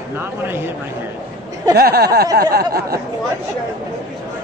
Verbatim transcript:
Not when I hit my head.